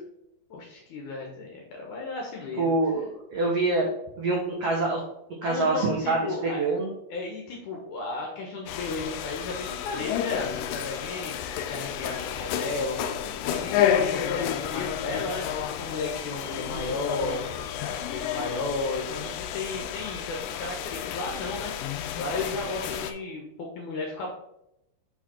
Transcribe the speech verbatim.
Oxe, que resenha, cara. Mas é assim mesmo. Tipo, eu via, via um casal, um casal não, assim, tipo, sabe, se pegando. É, e tipo, a questão do beleza pra eles é muito dele, né? É, é, ela é uma mulher que tem um que é maior, é maior, tem, tem isso, essas características. Lá não, né? Lá eles já gostam de um pouco de mulher ficar